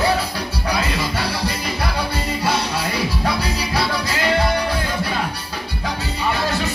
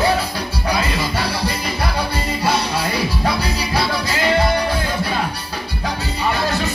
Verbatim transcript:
Aí, tá brincando,